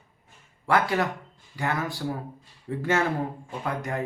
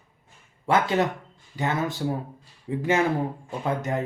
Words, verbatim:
వాక్యల ధ్యానాంశము విజ్ఞానము ఉపాధ్యాయుడు